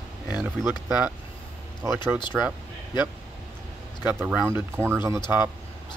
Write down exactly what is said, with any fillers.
And if we look at that electrode strap, yep, it's got the rounded corners on the top,